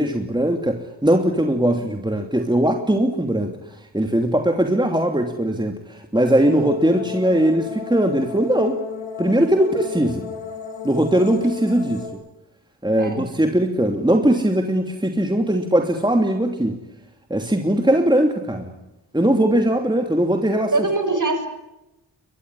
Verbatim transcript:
vejo branca, não porque eu não gosto de branca, eu atuo com branca. Ele fez o papel com a Julia Roberts, por exemplo. Mas aí no roteiro tinha eles ficando. Ele falou, não, primeiro que não precisa. No roteiro não precisa disso. É, dossiê Pelicano. Não precisa que a gente fique junto, a gente pode ser só amigo aqui. É, segundo que ela é branca, cara. Eu não vou beijar uma branca, eu não vou ter relação... Todo mundo já...